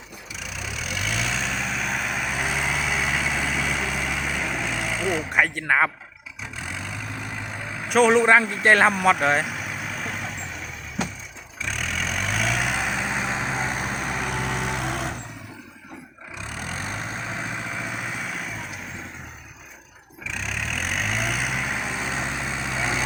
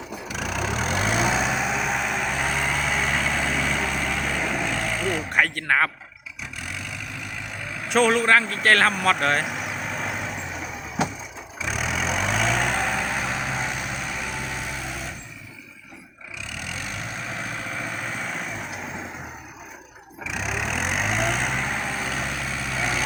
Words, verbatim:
โอ้ไข่จินนับโชว์ลูกรังกินใจลำหมดเลย